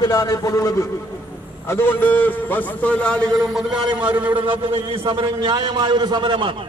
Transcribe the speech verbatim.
ഇപ്പോൾ ഉള്ളത്. അതുകൊണ്ട് ബസ് തൊഴിലാളികളും മുതലാളിമാരും ഇവിടെ നടത്തുന്ന ഈ സമരം ന്യായമായ ഒരു സമരമാണ്.